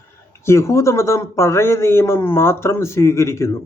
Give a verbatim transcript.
യഹൂദമതം പഴയ നിയമം മാത്രം സ്വീകരിക്കുന്നു.